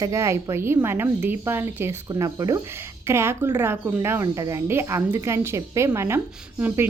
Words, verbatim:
మెత్తగా అయిపోయి మనం దీపాలు చేసుకున్నప్పుడు క్రాకులు రాకుండా ఉంటుందండి. అందుకని చెప్పే మనం